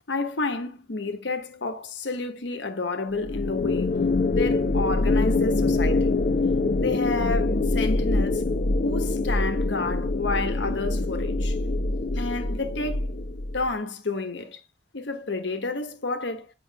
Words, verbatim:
I find meerkats absolutely adorable in the way they organize their society. They have sentinels who stand guard while others forage, and they take turns doing it. If a predator is spotted,